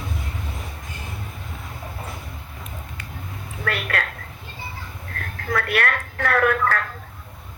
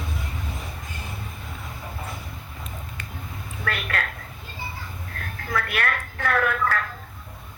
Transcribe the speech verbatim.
Baik Kak. Kemudian menurut Kak